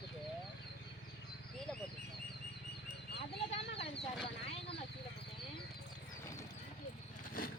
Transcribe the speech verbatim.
கீழே போட்டுருக்கேன். அதில் தானே கிடந்துச்சாருவா, நான் எங்கம்மா கீழே போட்டேன்.